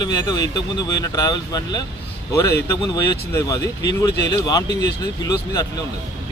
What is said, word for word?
అయితే ఇంతకుముందు పోయిన ట్రావెల్స్ బండిలో ఎవరో ఇంతకుముందు పోయి వచ్చింది మాది క్లీన్ కూడా చేయలేదు, వామిటింగ్ చేసినది, పిల్లోస్ మీద అట్లనే ఉన్నది.